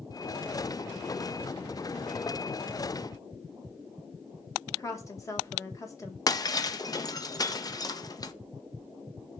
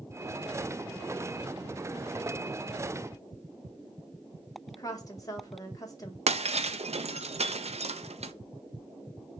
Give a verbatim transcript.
Crossed himself with a custom.